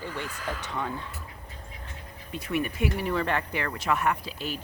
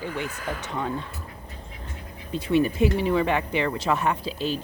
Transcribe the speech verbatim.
They waste a ton. Between the pig manure back there, which I'll have to age